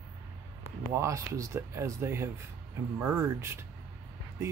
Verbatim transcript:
wasps, as, the, as they have emerged,